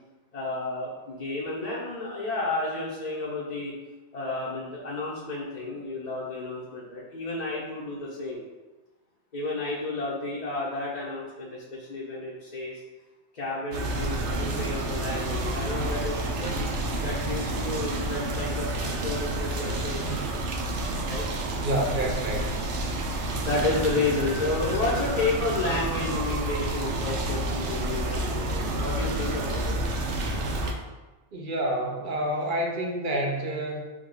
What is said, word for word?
uh, game, and then uh, yeah, as you're saying about the uh, I mean the announcement thing, you love the announcement, right? Even I too do the same. Even I too love the uh, that announcement, especially when it says cabin crew moving on the landing. I don't know where it's just that gives you that kind of security you are saying, right? Yeah, that's right. That is the reason. So, what's your take on language immigration questions in immigration? What do you think about it? Yeah, uh, I think that. Uh,